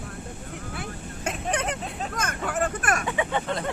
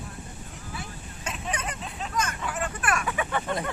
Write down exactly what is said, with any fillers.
Look, hold on,